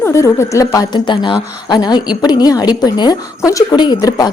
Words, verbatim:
ரூபத்துல பார்த்து தானா, ஆனா இப்படி நீ அடிப்பேன்னு கொஞ்சம் கூட எதிர்பார்க்க